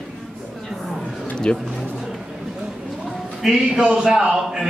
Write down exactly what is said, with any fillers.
Yep. Feed goes out and